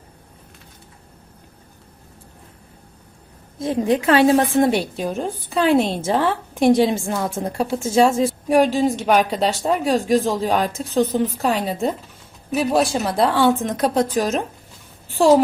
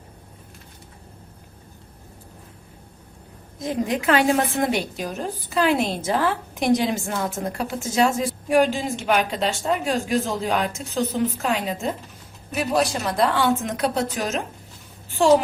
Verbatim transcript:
Şimdi kaynamasını bekliyoruz. Kaynayınca tenceremizin altını kapatacağız. Gördüğünüz gibi arkadaşlar göz göz oluyor artık. Sosumuz kaynadı. Ve bu aşamada altını kapatıyorum. Soğuma